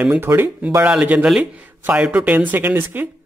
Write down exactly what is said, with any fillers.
timing थोड़ी बढ़ा ले, generally five to ten second इसकी